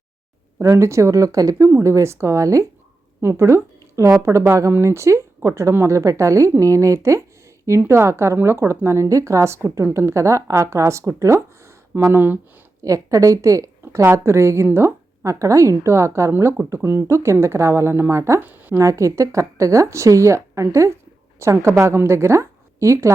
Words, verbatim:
రెండు చివర్లు కలిపి ముడి వేసుకోవాలి. ఇప్పుడు లోపల భాగం నుంచి కుట్టడం మొదలు పెట్టాలి. నేనైతే ఇంటూ ఆకారంలో కుడుతున్నానండి. క్రాస్ కుట్టు ఉంటుంది కదా, ఆ క్రాస్ కుట్టులో మనం ఎక్కడైతే క్లాత్ రేగిందో అక్కడ ఇంటూ ఆకారంలో కుట్టుకుంటూ కిందకి రావాలన్నమాట. నాకైతే కరెక్ట్గా చెయ్య అంటే చంక భాగం దగ్గర ఈ క్లాత్